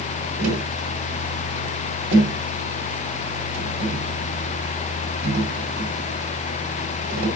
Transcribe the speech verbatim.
(no speech)